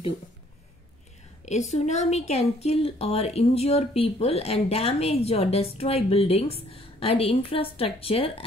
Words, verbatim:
two. A tsunami can kill or injure people and damage or destroy buildings and infrastructure